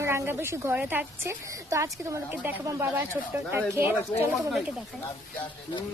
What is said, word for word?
রাঙ্গা বেশি ঘরে থাকছে। তো আজকে তোমাদেরকে দেখাবো বাবার ছোট্ট একটা ক্ষেত, চলো তোমাদেরকে দেখাই।